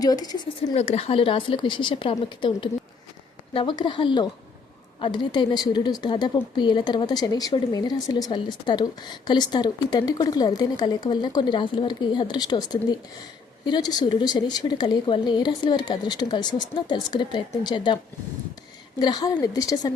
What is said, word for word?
జ్యోతిష శాస్త్రంలో గ్రహాలు రాశులకు విశేష ప్రాముఖ్యత ఉంటుంది. నవగ్రహాల్లో అధినేత అయిన సూర్యుడు దాదాపు ముప్పై ఏళ్ల తర్వాత శనీశ్వరుడు మీనరాశిలో కలుస్తారు కలుస్తారు ఈ తండ్రి కొడుకులు అరుదైన కలయిక వలన కొన్ని రాశుల వారికి అదృష్టం వస్తుంది. ఈరోజు సూర్యుడు శనీశ్వరుడు కలయిక వలన ఏ రాశుల వారికి అదృష్టం కలిసి వస్తుందో తెలుసుకునే ప్రయత్నం చేద్దాం. గ్రహాల నిర్దిష్ట